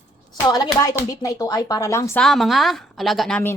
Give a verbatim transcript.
So, alam niyo ba, itong beef na ito ay para lang sa mga alaga namin.